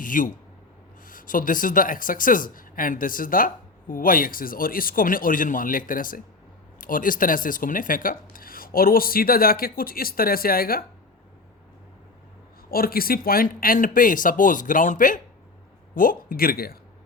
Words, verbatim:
u. So this is the x axis and this is the Y axis, और इसको हमने origin मान लिया एक तरह से, और इस तरह से इसको हमने फेंका और वो सीधा जाके कुछ इस तरह से आएगा और किसी पॉइंट एन पे सपोज ग्राउंड पे वो गिर गया.